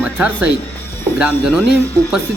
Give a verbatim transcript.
મચ્છાર સહિત ગ્રામજનોની ઉપસ્થિત